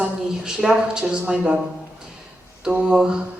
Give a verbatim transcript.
останній шлях через Майдан, то